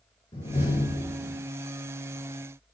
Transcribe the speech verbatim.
(no speech)